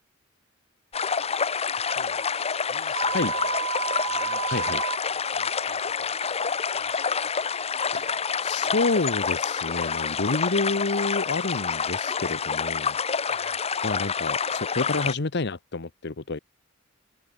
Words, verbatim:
はい。はいはい。そうですね、まあ、いろいろあるんですけれども、まあ、なんか、そう、これから始めたいなって思ってることは